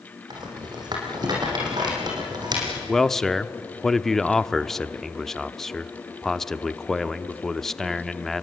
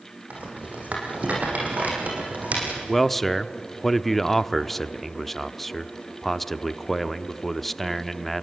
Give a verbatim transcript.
Well, sir, what have you to offer? Said the English officer, positively quailing before the stern and madly